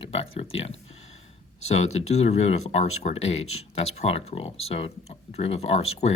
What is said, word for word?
get back through at the end. So the derivative of r squared h, that's product rule. So derivative of r squared